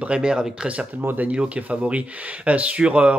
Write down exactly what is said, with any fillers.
Bremer avec très certainement Danilo qui est favori euh, sur euh,